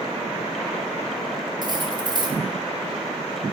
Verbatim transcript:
(no speech)